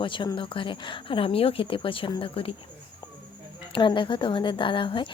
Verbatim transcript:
পছন্দ করে আর আমিও খেতে পছন্দ করি। আর দেখো তোমাদের দাদাভাই